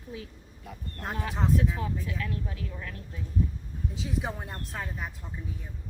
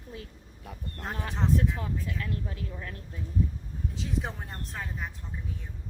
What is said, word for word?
Not, not, not to talk to, to anybody or anything. And she's going outside of that talking to you.